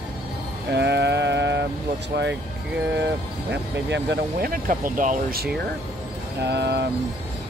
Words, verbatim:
Uh, looks like uh, well, maybe I'm going to win a couple dollars here. Um,